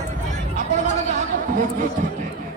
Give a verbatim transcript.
आपण मला